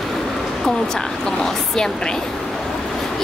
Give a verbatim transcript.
Concha, como siempre.